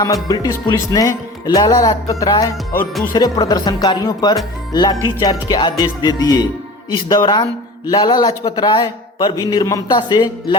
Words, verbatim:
में British police ने लाला लाजपत राय और दूसरे प्रदर्शनकारियों पर लाठीचार्ज के आदेश दे दिए। इस दौरान लाला लाजपत राय पर भी निर्ममता से